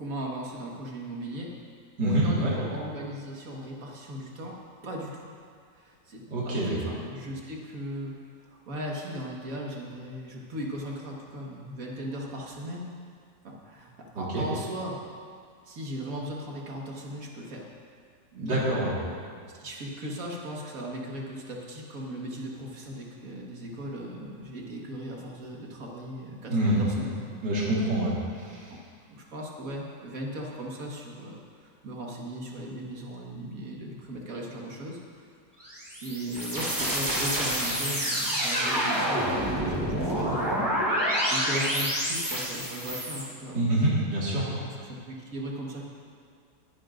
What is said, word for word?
comment avancer dans le projet immobilier. Mmh, Autant ouais. dans l'organisation, répartition du temps, pas du tout. C'est ok. Pas, enfin, je sais que, ouais, si dans l'idéal, je peux y consacrer en tout cas une vingtaine d'heures par semaine. Enfin, okay. En soi, si j'ai vraiment besoin de travailler quarante heures semaine, je peux le faire. D'accord. Si je fais que ça, je pense que ça va m'écœurer petit à petit, comme le métier de professeur des, des écoles, euh, j'ai été écœuré à force de, de travailler quatre-vingts heures semaine. Ouais, je comprends, ouais. Je pense que ouais, vingt heures comme ça sur euh, me renseigner sur les maisons, les de prix mètre carré, ce genre de choses. Et ouais, c'est pas très organisé. Bien sûr. Ça peut équilibrer comme ça.